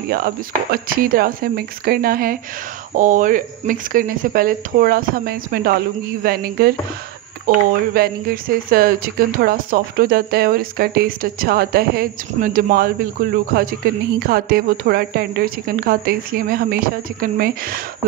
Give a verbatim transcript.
लिया। अब इसको अच्छी तरह से मिक्स करना है और मिक्स करने से पहले थोड़ा सा मैं इसमें डालूँगी विनेगर, और विनेगर से चिकन थोड़ा सॉफ्ट हो जाता है और इसका टेस्ट अच्छा आता है। जमाल बिल्कुल रूखा चिकन नहीं खाते, वो थोड़ा टेंडर चिकन खाते हैं, इसलिए मैं हमेशा चिकन में